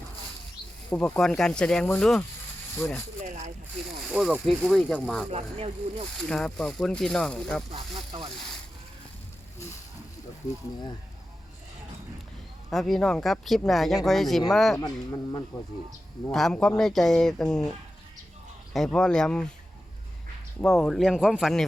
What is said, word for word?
อุปกรณ์การแสดงมึงดูพูดอ่ะโอ้ยบอกพี่กูไม่จักมากครับขอบคุณพี่น้องครับครับพี่น้องครับคลิปหน้ายังคอยสิมาถามความในใจให้พ่อแหลมเว้าเรื่องความฝันนี่